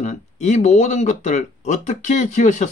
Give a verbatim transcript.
이 모든 것들을 어떻게 지으셨습니까?